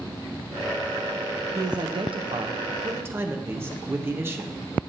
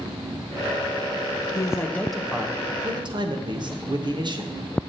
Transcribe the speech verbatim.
Please identify, put time at least, with the issue.